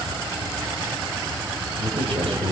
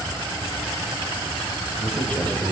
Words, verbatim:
itu tidak ada